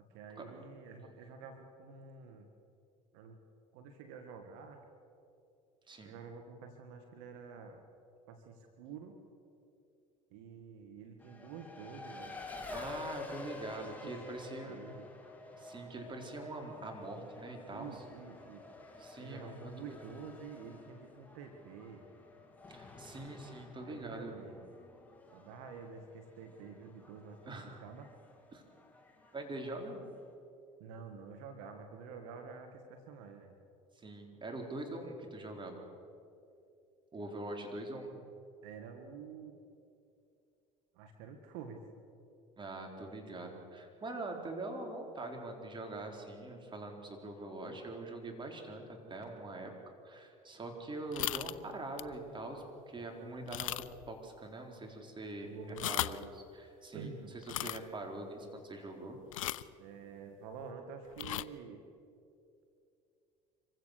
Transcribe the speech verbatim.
Que Cara, aí eu jo- eu jogava com. eu- Quando eu cheguei a jogar, eu sim. jogava com um personagem que ele era, tipo assim, escuro. E ele tinha duas dores, velho. Ah, eu tô Eu ligado. Que ele esqueci o nome parecia. dele. Sim, que ele parecia uma, a morte, né? E tal. Isso, isso, isso. Eu Sim, jogava eu, com eu tô duas ligado. duas e ele tinha tipo um T P. Sim, sim, tô Aí, meu ligado. amigo, dá ele esse esse T P, viu, de duas nas costas do caba. Mas ainda joga? Não, não, eu jogava, mas quando eu jogava, eu jogava com esse personagem. Sim. Era o dois ou um que tu jogava? O Overwatch dois ou um? Era o. Acho que era o dois. Ah, tô ligado. Mano, até deu uma vontade, mano, de jogar assim, falando sobre Overwatch. Eu joguei bastante até uma época. Só que eu dei uma parada e tal, porque a comunidade é um pouco tóxica, né? Não sei se você Do reparou nisso. Sim, não sei se você reparou nisso quando você jogou. é, Valorant, eu acho que